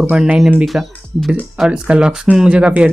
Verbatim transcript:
four point nine M B का, और इसका लॉक स्क्रीन मुझे काफ़ी